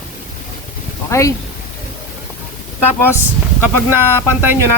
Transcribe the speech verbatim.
Okay? Tapos, kapag napantay nyo na,